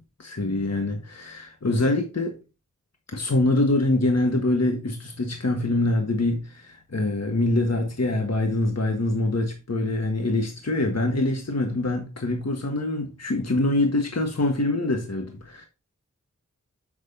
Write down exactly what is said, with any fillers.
seviye yani. Özellikle sonlara doğru hani genelde böyle üst üste çıkan filmlerde bir e, millet artık ya Biden's Biden's modu açıp böyle hani eleştiriyor ya, ben eleştirmedim. Ben Karayip Korsanları'nın şu iki bin on yedide çıkan son filmini de sevdim.